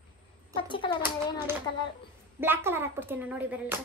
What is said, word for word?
ಪಚ್ಚೆ ಕಲರ್ ಅಂದ್ರೆ ನೋಡಿ ಕಲರ್ ಬ್ಲಾಕ್ ಕಲರ್ ಹಾಕ್ಬಿಡ್ತೀನಿ ನೋಡಿ ಬೆರಳಿಗೆ